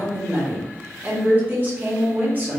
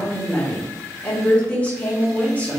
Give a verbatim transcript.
and money, and good things came and went some.